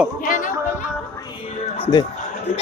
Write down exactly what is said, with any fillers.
दे